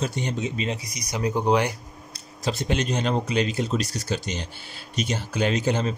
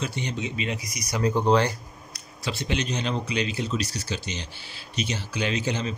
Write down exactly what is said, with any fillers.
करते हैं बिना किसी समय को गवाए। सबसे पहले जो है ना वो क्लेविकल को डिस्कस करते हैं। ठीक है, क्लेविकल हमें